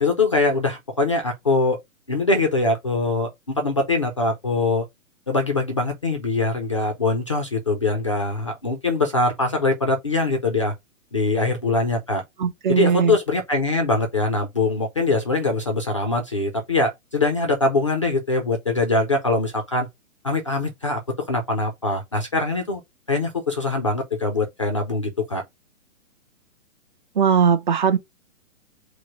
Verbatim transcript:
Itu tuh kayak udah pokoknya aku ini deh gitu ya, aku empet-empetin atau aku ngebagi-bagi banget nih biar nggak boncos gitu, biar nggak mungkin besar pasak daripada tiang gitu dia di akhir bulannya, Kak. Oke. Jadi aku tuh sebenarnya pengen banget ya nabung, mungkin ya sebenarnya nggak besar-besar amat sih, tapi ya setidaknya ada tabungan deh gitu ya buat jaga-jaga kalau misalkan amit-amit, Kak, aku tuh kenapa-napa. Nah sekarang ini tuh kayaknya aku kesusahan banget deh, Kak, buat kayak nabung gitu, Kak. Wah, paham